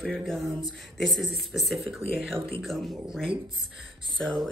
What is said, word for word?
for your gums. This is specifically a healthy gum rinse. So